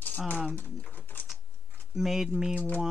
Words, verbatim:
um, made me want